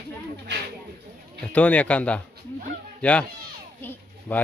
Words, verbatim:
Estunia kanda. Ya.